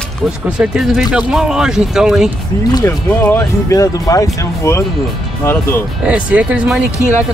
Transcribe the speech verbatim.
Poxa, com certeza veio de alguma loja então, hein? Sim, alguma loja em beira do mar que saiu voando na hora do... É, se é aqueles manequins lá que